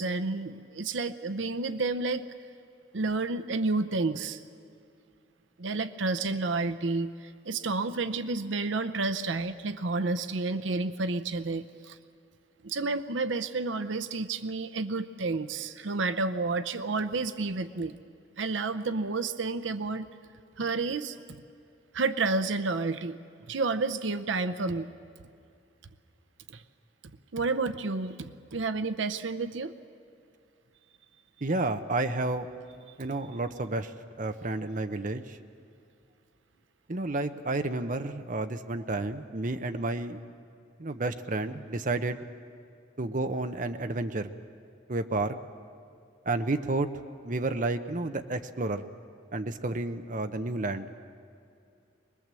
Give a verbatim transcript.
and it's like being with them like learn a new things. They're like trust and loyalty. A strong friendship is built on trust, right? Like honesty and caring for each other. So my, my best friend always teach me a good things, no matter what. She always be with me. I love the most thing about her is her trust and loyalty. She always gave time for me. What about you? Do you have any best friend with you? Yeah, I have, you know, lots of best uh, friend in my village. You know, like I remember uh, this one time, me and my, you know, best friend decided to go on an adventure to a park, and we thought we were like, you know, the explorer and discovering uh, the new land.